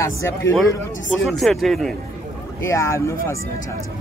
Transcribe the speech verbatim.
Usuthethe yini? Yeah, no fast ngethatha.